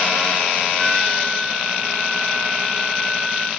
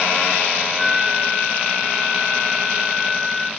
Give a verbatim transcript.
(no speech)